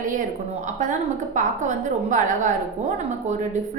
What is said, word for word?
இருக்கணும். அப்போ தான் நமக்கு பார்க்க வந்து ரொம்ப அழகாக இருக்கும். நமக்கு ஒரு டிஃப்ரெண்ட்